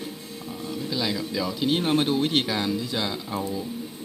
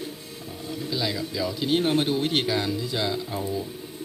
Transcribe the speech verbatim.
ไม่เป็นไรครับเดี๋ยวทีนี้เรามาดูวิธีการที่จะเอา